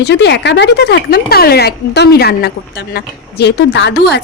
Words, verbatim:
যদি একা বাড়িতে থাকতাম তাহলে একদমই রান্না করতাম না, যেহেতু দাদু আছে